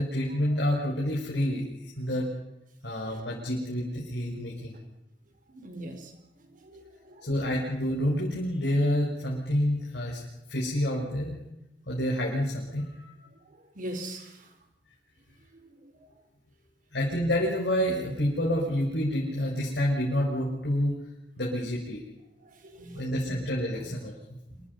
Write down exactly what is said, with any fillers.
treatment are totally free in the uh, masjid with Eid making. Yes. So I do don't you think there something uh, fishy out there, or they're hiding something? Yes. I think that is why people of U P did uh, this time did not vote to the B J P in the central election also.